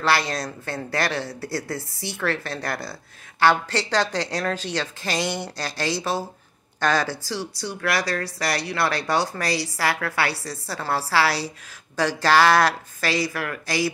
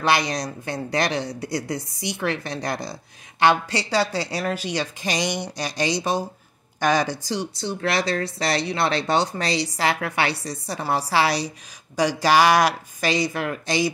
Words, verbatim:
lion vendetta, the secret vendetta. I picked up the energy of Cain and Abel, uh, the two two brothers. Uh, you know, they both made sacrifices to the Most High, but God favored Abel